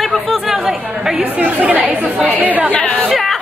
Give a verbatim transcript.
April Fool's, and I was like, are you seriously gonna April Fool's me about that? Yeah.